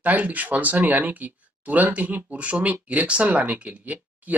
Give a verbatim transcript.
erectile dysfunction यानी कि तुरंत ही पुरुषों में इरेक्शन लाने के लिए किया